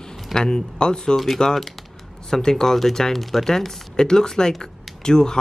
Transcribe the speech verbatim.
And also we got something called the giant buttons. It looks like two